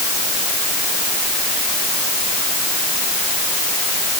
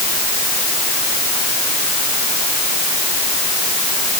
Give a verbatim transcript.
(no speech)